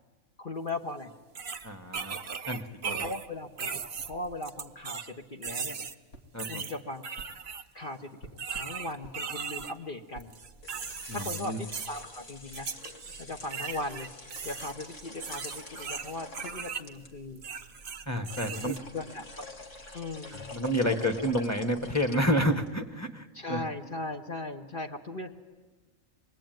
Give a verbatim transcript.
คุณรู้ไหมว่าเพราะอะไรอ่าเพราะว่าเวลาเพราะว่าเวลาฟังข่าวเศรษฐกิจแล้วเนี่ยคุณจะฟังข่าวเศรษฐกิจทั้งวันจนคุณลืมอัปเดตกันถ้าคนชอบติดตามข่าวจริงๆนะเราจะฟังทั้งวันเลยเดี๋ยวข่าวเศรษฐกิจเดี๋ยวข่าวเศรษฐกิจเพราะว่าทุกวินาทีคืออ่าใช่ต้องมันต้องมีอะไรเกิดขึ้นตรงไหนในประเทศนะใช่ใช่ใช่ใช่ครับทุกวินาที